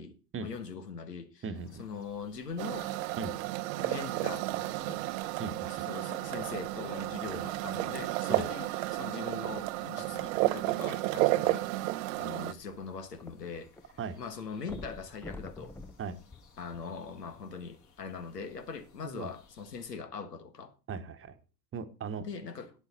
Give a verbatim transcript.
うん、まあ、よんじゅうごふんなり、うん、その自分のメンター、うん、先生との授業があって、その自分の実力を伸ばしていくので、はい、まあそのメンターが最悪だと、はい、あのまあ本当にあれなので、やっぱりまずはその先生が合うかどうか。はいはいはい。もうあのでなんか